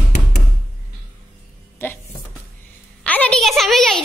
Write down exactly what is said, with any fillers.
আচ্ছা ঠিক আছে আমি যাই